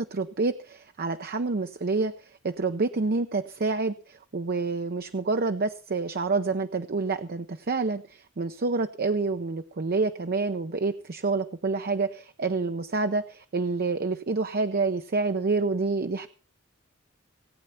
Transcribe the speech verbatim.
اتربيت على تحمُّل مسؤولية، اتربيت إن أنت تساعد ومش مجرد بس شعارات زي ما أنت بتقول، لأ ده أنت فعلًا من صغرك أوي ومن الكلية كمان وبقيت في شغلك وكل حاجة، المساعدة اللي اللي في إيده حاجة يساعد غيره دي دي